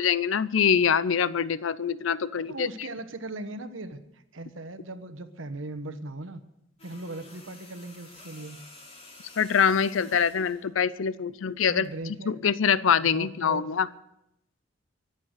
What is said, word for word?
जाएँगे ना कि यार मेरा बर्थडे था तुम इतना तो कर ही तो उसके देते। अलग से कर लेंगे ना फिर। ऐसा है, जब जब फैमिली मेंबर्स ना हो ना, फिर हम लोग अलग से भी पार्टी कर लेंगे उसके लिए। उसका ड्रामा ही चलता रहता है। मैंने तो कहा इसीलिए पूछ लूँ कि अगर ड्रिंक है। छुपके से रखवा देंगे क्या हो गया?